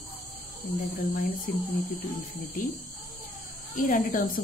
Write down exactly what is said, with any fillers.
integral minus infinity to infinity ఈ రెండు terms